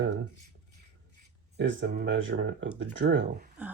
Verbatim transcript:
is the measurement of the drill.